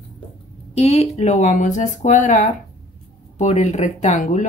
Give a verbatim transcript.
y lo vamos a escuadrar por el rectángulo